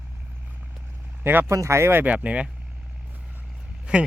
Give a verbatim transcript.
นี่ครับเพิ่นไถไว้แบบนี้ไหม